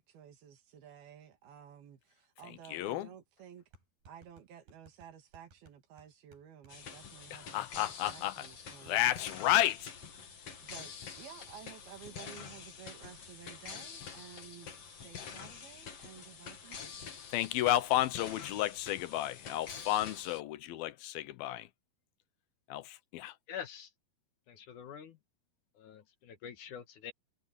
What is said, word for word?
choices today. Um, Thank you. I don't think I don't get no satisfaction applies to your room. I definitely have That's right. But yeah, I hope everybody has a great rest of their day and stay Saturday and goodbye. Thank you, Alfonso. Would you like to say goodbye? Alfonso, would you like to say goodbye? Alf, yeah. Yes. Thanks for the room. Uh, it's been a great show today.